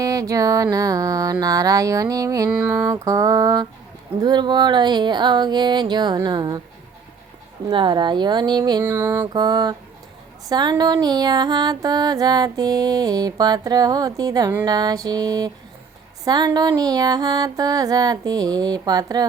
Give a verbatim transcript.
जन नारायणी विन्मुख दुर्बळ हे अवघे जन नारायणी विन्मुख सांडोनिया हात जाती पात्र होती दंडाशी सांडोनिया हात जाती पात्र